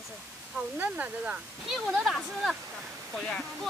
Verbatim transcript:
好嫩啊，这个屁股都打湿了。过来。